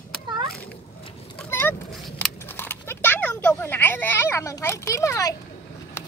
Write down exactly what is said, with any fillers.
Đó. Chắc chắn con chuột hồi nãy lấy là mình phải kiếm nó thôi.